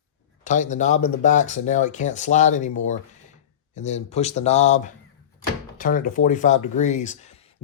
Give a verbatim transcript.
tighten the knob in the back so now it can't slide anymore, and then push the knob, turn it to forty-five degrees.